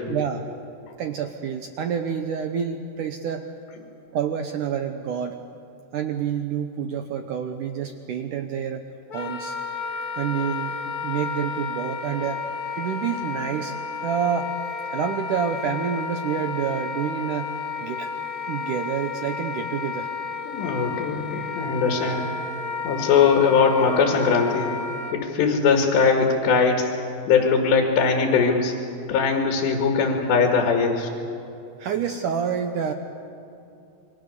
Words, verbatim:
Yeah, kinds of fields, and we uh, we'll praise the cow as an our god, and we'll do puja for cow. We just painted their horns, and we'll make them to bath, and uh, it will be nice. Uh, Along with our family members, we are uh, doing in a get together. It's like a get together. Okay, okay, I understand. Also about Makar Sankranti, it fills the sky with kites that look like tiny dreams, trying to see who can fly the highest. I just saw it. Uh,